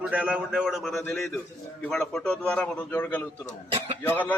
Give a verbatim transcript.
ఎలా ఉండేవాడో మనకు తెలియదు. ఇవాళ ఫోటో ద్వారా మనం చూడగలుగుతున్నాం. జవహర్లాల్